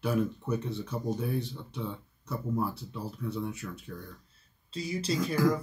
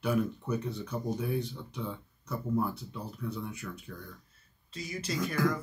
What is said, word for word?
done it quick as a couple of days up to a couple months. It all depends on the insurance carrier. Do you take care of